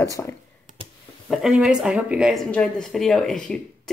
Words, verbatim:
That's fine. But anyways, I hope you guys enjoyed this video. If you